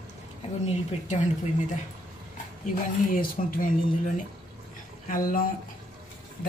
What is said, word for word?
అవి నీళ్ళు పెట్టామండి పొయ్యి మీద. ఇవన్నీ వేసుకుంటామండి ఇందులోనే. అల్లం,